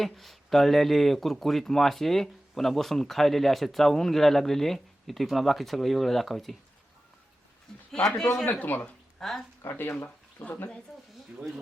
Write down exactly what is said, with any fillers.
तळलेले कुरकुरीत मासे पुन्हा बसून खायलेले असे चावून गिळायला लागलेले इथे पुन्हा बाकी सगळं वेगळं दाखवायचे. काटे टोचत नाही तुम्हाला? काटे यांना टोचत नाही?